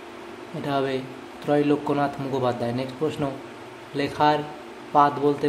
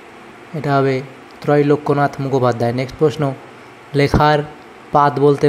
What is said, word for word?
এটা হবে ত্রৈলোক্যনাথ মুখোপাধ্যায়। নেক্সট প্রশ্ন, লেখার পাত বলতে